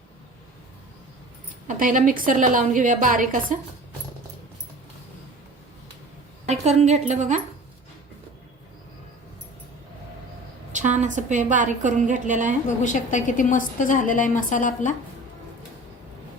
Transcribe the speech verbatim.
आता ह्याला मिक्सरला लावून घेऊया बारीक असं. बारीक करून घेतलं बघा, छान असं पे बारीक करून घेतलेलं आहे. बघू शकता किती मस्त झालेला आहे मसाला आपला.